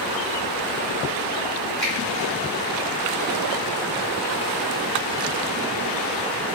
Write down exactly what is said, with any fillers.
(no speech)